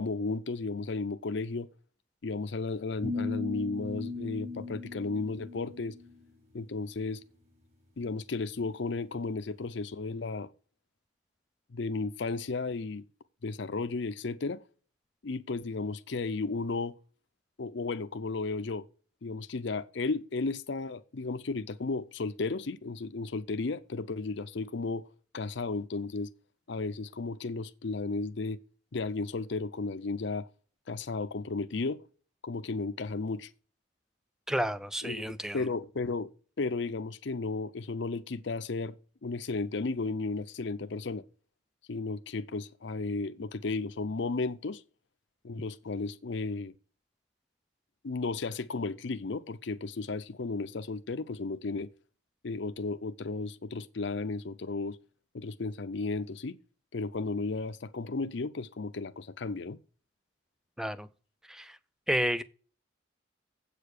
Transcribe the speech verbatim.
juntos, íbamos al mismo colegio, íbamos a, la, a, la, a las mismas, eh, para practicar los mismos deportes. Entonces, digamos que él estuvo como en, como en ese proceso de, la, de mi infancia y desarrollo y etcétera. Y pues digamos que ahí uno, o, o bueno, como lo veo yo, digamos que ya él, él está, digamos que ahorita como soltero, sí, en, en soltería, pero, pero yo ya estoy como casado, entonces a veces como que los planes de, de alguien soltero con alguien ya casado, comprometido, como que no encajan mucho. Claro, sí, yo Eh, entiendo. pero, pero, pero digamos que no, eso no le quita a ser un excelente amigo ni una excelente persona, sino que pues eh, lo que te digo, son momentos en los cuales eh, no se hace como el clic, ¿no? Porque pues tú sabes que cuando uno está soltero, pues uno tiene eh, otro- otros, otros planes, otros, otros pensamientos, ¿sí? Pero cuando uno ya está comprometido, pues como que la cosa cambia, ¿no? Claro. Eh,